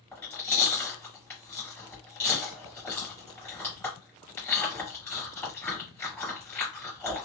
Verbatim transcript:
(no speech)